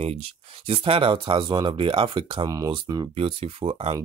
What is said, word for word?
age. She stands out as one of the Africa's most beautiful and